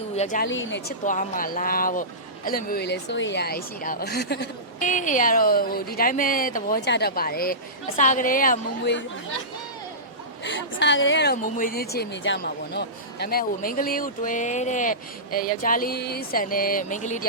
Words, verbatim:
ယောက်ျားလေးနဲ့ချစ်သွားမှာလားပေါ့အဲ့လိုမျိုးတွေလည်းစိုးရိမ်ရရှိတာပေါ့အေးရတော့ဟိုဒီတိုင်းပဲသဘောကျတတ်ပါတယ်အစာကလေးကမုံမွေးအစာကလေးကတော့မုံမွေးချင်းချိန်မိကြမှာပေါ့နော်ဒါပေမဲ့ဟိုမိန်းကလေးကိုတွဲတဲ့ယောက်ျားလေးဆန်တဲ့မိန်းကလေး